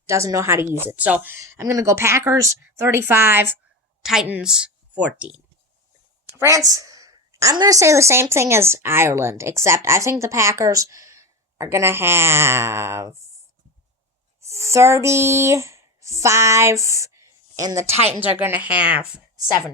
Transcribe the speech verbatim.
doesn't know how to use it. So I'm going to go Packers thirty-five, Titans fourteen. France, I'm going to say the same thing as Ireland, except I think the Packers are going to have thirty-five, and the Titans are going to have seven.